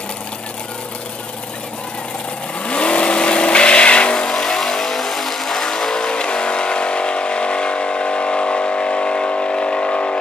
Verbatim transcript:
(no speech)